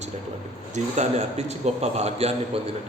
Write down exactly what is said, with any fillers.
జీవితాన్ని అర్పించి గొప్ప భాగ్యాన్ని పొందిన